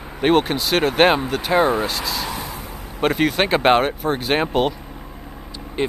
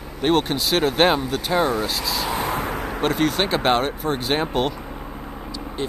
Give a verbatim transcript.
they will consider them the terrorists. But if you think about it, for example, if